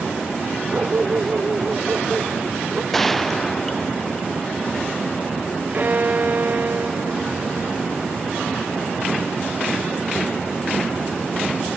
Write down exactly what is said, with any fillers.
(no speech)